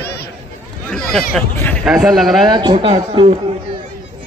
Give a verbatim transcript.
ऐसा लग रहा है छोटा हट्टू